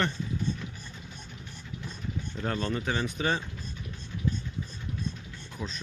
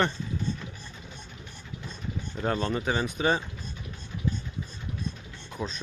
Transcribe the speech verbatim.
Rauvannet til venstre. Korset